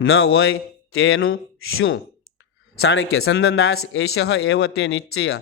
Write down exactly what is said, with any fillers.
ન હોય તેનું શું? ચાણક્ય. છંદદાસ એષઃ એવ તે નિશ્ચય